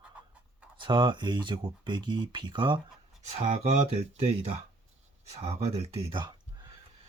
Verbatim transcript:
사 에이제곱 빼기 b가 사가 될 때이다. 사가 될 때이다.